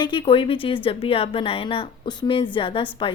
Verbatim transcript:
कि कोई भी चीज़ जब भी आप बनाएं ना, उसमें ज़्यादा स्पाइस